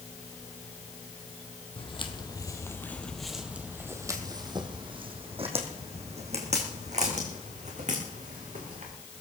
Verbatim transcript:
(no speech)